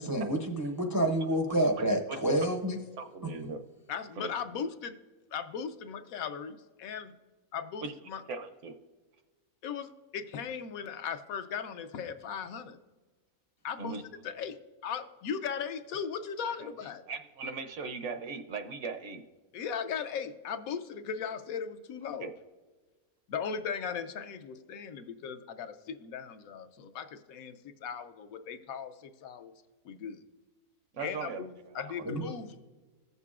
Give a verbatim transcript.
Son, what you what time you woke up? At twelve, nigga? I, but I boosted I boosted my calories and I boosted my it was it came when I first got on this had five hundred. I boosted it to eight. I, you got eight too. What you talking about? I just want to make sure you got eight, like we got eight. Yeah, I got eight. I boosted it because y'all said it was too low. Okay. The only thing I didn't change was standing because I got a sitting down job. So if I could stand six hours or what they call six hours, we good. That's and I, I did the move.